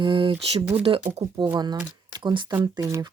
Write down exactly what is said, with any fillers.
Чи буде окупована Константинівка?